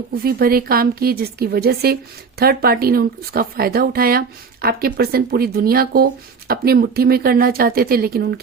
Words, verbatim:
बेवकूफ़ी भरे काम किए जिसकी वजह से थर्ड पार्टी ने उसका फायदा उठाया। आपके पर्सन पूरी दुनिया को अपनी मुट्ठी में करना चाहते थे, लेकिन उनके